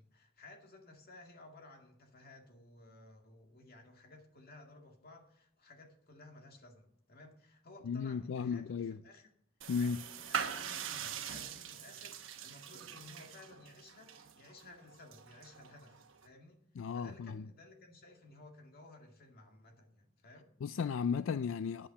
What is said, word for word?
حياته ذات نفسها هي عبارة عن تفاهات و- ويعني وحاجات كلها ضربة في بعض، وحاجات كلها ملهاش لازمة. تمام. هو اقتنع امم ان فاهمك، حياته دي في ايوه. الاخر، امم حياته دي حياته دي في الاخر المفروض ان هو فعلا يعيشها، يعيشها لسبب، يعيشها لهدف. فاهمني؟ فده اه اللي كان فاهم. ده اللي كان شايف ان هو كان جوهر الفيلم عامة، يعني فاهم. بص انا عامه يعني